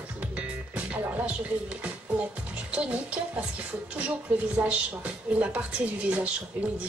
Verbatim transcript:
Alors là, je vais lui mettre du tonique parce qu'il faut toujours que le visage soit, une partie du visage soit humidifiée.